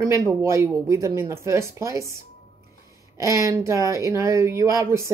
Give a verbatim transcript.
remember why you were with them in the first place. And, uh, you know, you are receiving